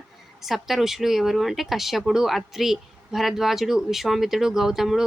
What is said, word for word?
సప్త ఋషులు ఎవరు అంటే కశ్యపుడు, అత్రి, భరద్వాజుడు, విశ్వామిత్రుడు, గౌతముడు,